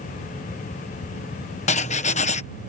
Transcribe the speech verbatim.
(no speech)